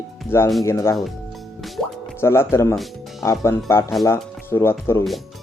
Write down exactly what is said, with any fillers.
जाणून घेणार आहोत. चला तर मग आपण पाठाला सुरुवात करूया.